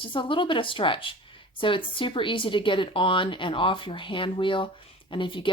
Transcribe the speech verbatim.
just a little bit of stretch. So it's super easy to get it on and off your hand wheel. And if you get